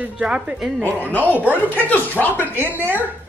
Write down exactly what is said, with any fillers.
Just drop it in there. Oh, no, bro, you can't just drop it in there.